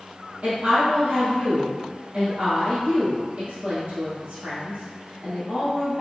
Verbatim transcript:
"And I will have you, and I you," exclaimed two of his friends, and they all rode